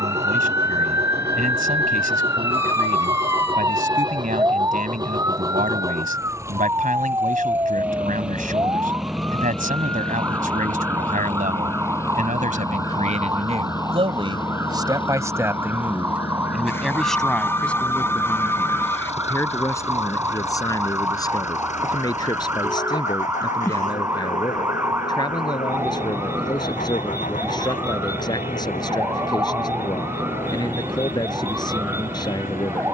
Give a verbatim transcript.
during the glacial period, and in some cases wholly created by the scooping out and damming up of the waterways and by piling glacial drift around their shores, have had some of their outlets raised to a higher level, and others have been created anew. Slowly, step by step, they moved, and with every stride Crispin looked behind him, prepared to rest the moment he had signed they were discovered. Often made trips by steamboat up and down the Ohio River. Traveling along this river, a close observer will be struck by the exactness of the stratifications of the rock, and in the coal beds to be seen on each side of the river.